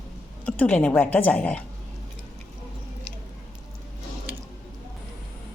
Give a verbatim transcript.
তুলে নেব একটা জায়গায়।